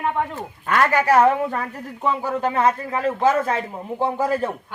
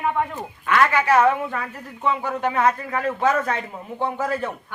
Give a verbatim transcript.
ના પાછું. હા કાકા હવે હું શાંતિથી જ કામ કરું, તમે હાથીને ખાલી ઉભા રહો સાઈડમાં, હું કામ કરે જાઉં.